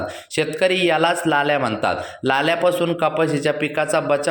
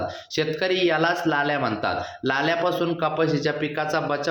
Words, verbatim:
शेतकरी यालाच लाल्या म्हणतात. लाल्यापासून कपाशीच्या पिकाचा बचाव